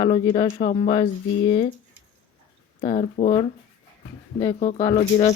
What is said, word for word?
কালো জিরা সম্বাস দিয়ে তারপর দেখো কালো জিরা